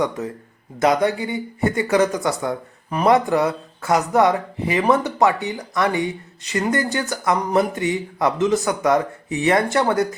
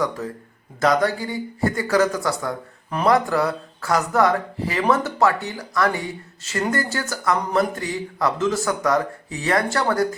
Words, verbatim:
जातोय, दादागिरी हे ते करतच असतात. मात्र खासदार हेमंत पाटील आणि शिंदेचेच मंत्री अब्दुल सत्तार यांच्यामध्ये